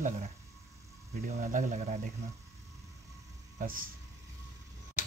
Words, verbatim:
लग रहा है, वीडियो में अलग लग रहा है देखना बस।